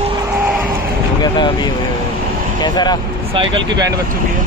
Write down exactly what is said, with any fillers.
कैसा अभी कैसा रहा? साइकिल की बैंड बच चुकी है।